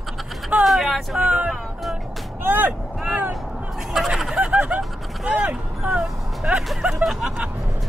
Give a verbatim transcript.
Iya, suami doa. Hei! Hei! Hei!